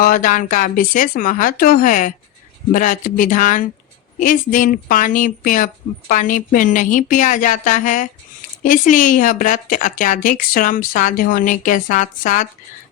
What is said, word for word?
और दान का विशेष महत्व है। व्रत विधान: इस दिन पानी पानी नहीं पिया जाता है, इसलिए यह व्रत अत्यधिक श्रम साध्य होने के साथ साथ